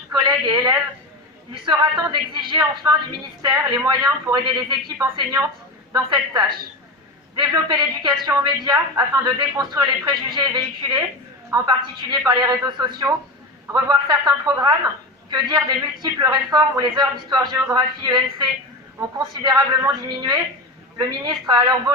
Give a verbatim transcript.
Collègues et élèves, il sera temps d'exiger enfin du ministère les moyens pour aider les équipes enseignantes dans cette tâche. Développer l'éducation aux médias afin de déconstruire les préjugés véhiculés, en particulier par les réseaux sociaux, revoir certains programmes, que dire des multiples réformes où les heures d'histoire-géographie E N C ont considérablement diminué. Le ministre a alors beau